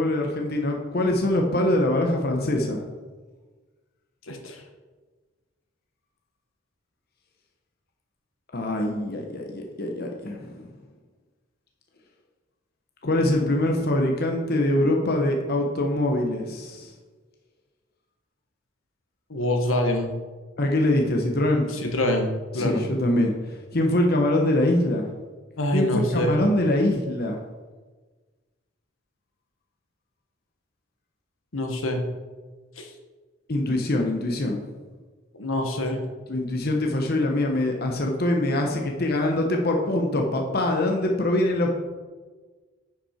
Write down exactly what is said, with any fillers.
el argentino, ¿cuáles son los palos de la baraja francesa? Esto. Ay, ay, ay, ay, ay, ay. ¿Cuál es el primer fabricante de Europa de automóviles? Volkswagen. ¿A qué le diste? ¿A Citroën? Citroën, claro. Sí, yo también. ¿Quién fue el camarón de la isla? Ay, ¿Quién no fue el sé. camarón de la isla? No sé. Intuición, intuición. No sé. Tu intuición te falló y la mía me acertó y me hace que esté ganándote por puntos, papá. ¿De dónde provienen los